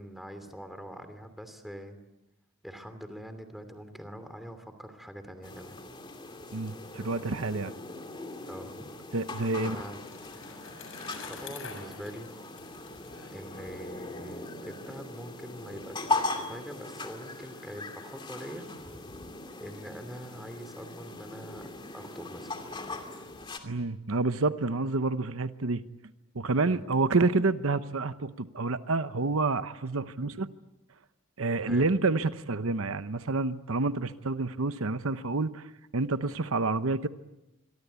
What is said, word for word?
عايز طبعا اروق عليها، بس آه، الحمد لله يعني دلوقتي ممكن اروق عليها وافكر في حاجة تانية كمان. مم. في الوقت الحالي يعني. اه. زي, زي ايه مثلا؟ انا طبعا بالنسبة لي ان الدهب ممكن ما يبقاش احسن حاجة، بس هو ممكن كيبقى خطوة ليا ان انا عايز اضمن ان انا اخطب مثلا. امم اه بالظبط، انا قصدي برضو في الحته دي. وكمان هو كده كده الذهب سواء هتخطب او لا، هو حافظ لك فلوسك آه، اللي ايوه. انت مش هتستخدمها. يعني مثلا طالما انت مش هتستخدم فلوس، يعني مثلا فاقول انت تصرف على العربيه كده